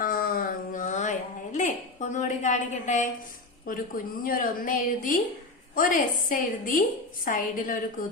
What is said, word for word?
ആങ്ങായല്ലേ. ഒന്നുകൂടി കാണിക്കട്ടെ. ഒരു കുഞ്ഞൊരു ഒന്ന് എഴുതി, ഒരു എസ് എഴുതി, സൈഡിൽ ഒരു